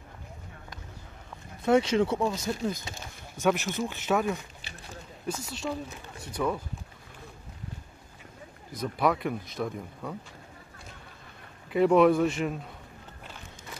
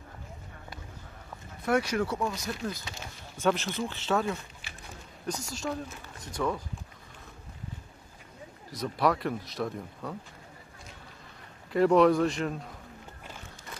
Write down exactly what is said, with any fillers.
Völkchen, guck mal, was hinten ist. Das habe ich gesucht, das Stadion. Ist es das Stadion? Sieht so aus. Dieser Parkenstadion. Ja? Gelbe Häuserchen.